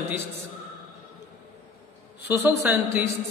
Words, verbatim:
Social scientists